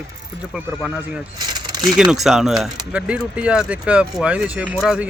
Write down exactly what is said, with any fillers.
ਕੁਝ ਪੁਲ ਕਿਰਪਾਨਾਂ ਸੀਗੀਆਂ। ਕੀ ਕੀ ਨੁਕਸਾਨ ਹੋਇਆ? ਗੱਡੀ ਟੁੱਟੀ ਆ ਤੇ ਇੱਕ ਪੁਆਏ ਦੇ ਛੇ ਮੋਹਰਾ ਸੀ।